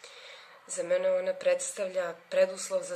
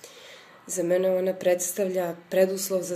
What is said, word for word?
Za mene ona predstavlja preduslov za